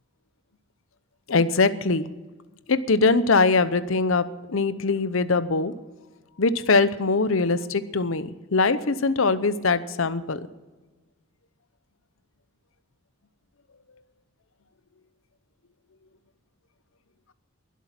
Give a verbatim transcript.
Exactly. It didn't tie everything up neatly with a bow, which felt more realistic to me. Life isn't always that simple.